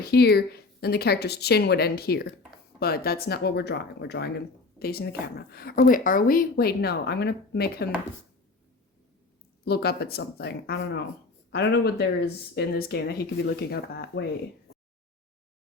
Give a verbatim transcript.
here, then the character's chin would end here. But that's not what we're drawing. We're drawing him facing the camera. Or wait, are we? Wait, no. I'm going to make him look up at something. I don't know. I don't know what there is in this game that he could be looking up at. Wait.